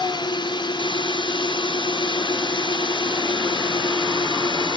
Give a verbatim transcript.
(no speech)